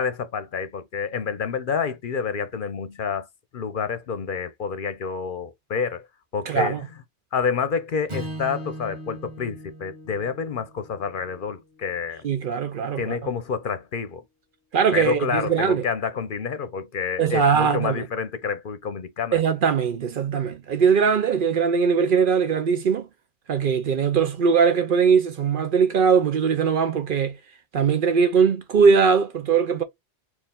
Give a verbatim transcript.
esa parte ahí, porque en verdad, en verdad, Haití debería tener muchos lugares donde podría yo ver, porque Claro. además de que está, tú sabes, Puerto Príncipe, debe haber más cosas alrededor que Sí, claro, claro, tienen claro. como su atractivo. Claro Pero que que es claro, tengo que grande. andar con dinero porque es mucho más Exactamente. diferente que República Dominicana. Exactamente, exactamente. Haití es grande, Haití es grande en el nivel general, es grandísimo. O sea, que tiene otros lugares que pueden irse, son más delicados, muchos turistas no van porque también tienen que ir con cuidado por todo lo que pasa.